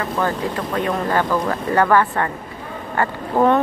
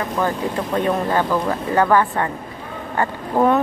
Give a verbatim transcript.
Ito po yung labasan. At kung